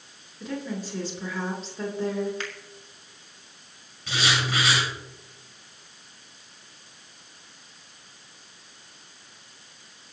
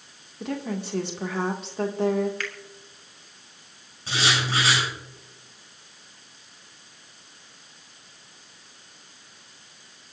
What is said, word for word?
The difference is, perhaps, that they're...